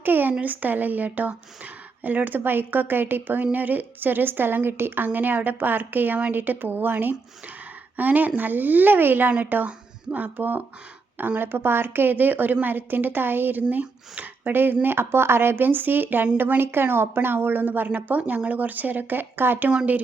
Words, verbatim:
ചെയ്യാനൊരു സ്ഥലമില്ല കേട്ടോ. എല്ലായിടത്തും ബൈക്കൊക്കെ ആയിട്ട് ഇപ്പോൾ പിന്നെ ഒരു ചെറിയ സ്ഥലം കിട്ടി. അങ്ങനെ അവിടെ പാർക്ക് ചെയ്യാൻ വേണ്ടിയിട്ട് പോവുകയാണ്. അങ്ങനെ നല്ല വെയിലാണ് കേട്ടോ. അപ്പോൾ ഞങ്ങളിപ്പോൾ പാർക്ക് ചെയ്ത് ഒരു മരത്തിൻ്റെ താഴെ ഇരുന്ന് ഇവിടെ ഇരുന്ന് അപ്പോൾ അറേബ്യൻ സീ രണ്ട് മണിക്കാണ് ഓപ്പൺ ആവുള്ളൂ എന്ന് പറഞ്ഞപ്പോൾ ഞങ്ങൾ കുറച്ച് നേരമൊക്കെ കാറ്റും കൊണ്ടിരിക്കും.